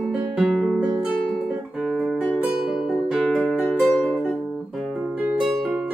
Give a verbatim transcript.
(no speech)